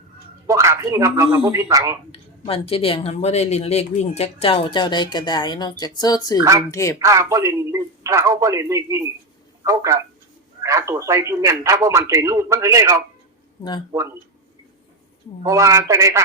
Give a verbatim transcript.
บ่ขาดขึ้นครับเราก็บ่ผิดหวังมันเจแดงหันบ่ได้เล่นเลขวิ่งจักเจ้าเจ้าใดก็ได้นอกจากเซิร์ชสื่อกรุงเทพถ้าบ่เล่นถ้าเฮาบ่เล่นเลขวิ่งเฮาก็หาตัวใส่ที่แม่นถ้าบ่มั่นใจรูดมันไปเลยครับนะบนเพราะว่าแต่ใน